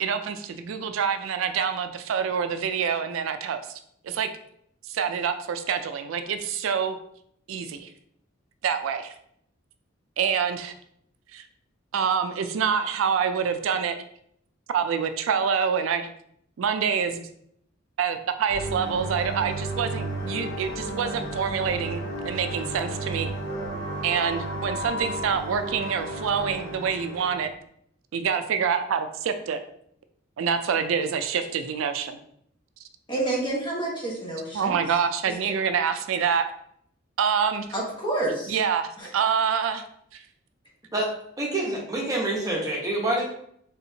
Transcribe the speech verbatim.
it opens to the Google Drive, and then I download the photo or the video, and then I post. It's like set it up for scheduling. Like, it's so easy that way. And um, it's not how I would have done it probably with Trello, and I Monday is at the highest levels. I, I just wasn't, you, it just wasn't formulating and making sense to me. And when something's not working or flowing the way you want it, you got to figure out how to shift it. And that's what I did, is I shifted to Notion. Hey Megan, how much is Notion? Oh my gosh, I knew you were going to ask me that. Um, of course. Yeah. Uh, but we can we can research it. What